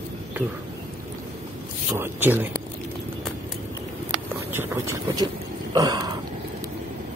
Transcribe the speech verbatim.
Tuh, bocil nih, bocil, bocil, bocil. Ah.